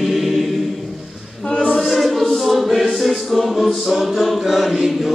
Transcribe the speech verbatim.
Los veces como un sol tan cariñoso.